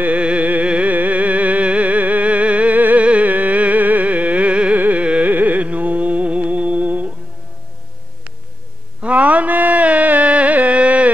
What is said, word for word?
عنه